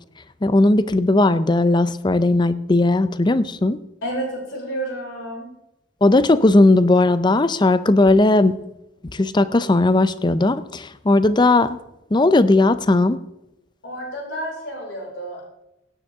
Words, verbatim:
Ve onun bir klibi vardı, Last Friday Night diye, hatırlıyor musun? Evet, hatırlıyorum. O da çok uzundu bu arada. Şarkı böyle iki üç dakika sonra başlıyordu. Orada da ne oluyordu ya tam? Orada da şey oluyordu.